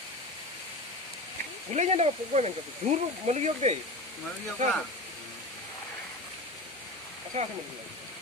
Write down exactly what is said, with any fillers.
Gulanya nak pokok yang kata juru meliuk deh. Meliuk kan? Asal asal meliuk.